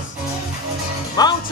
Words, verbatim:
Mountain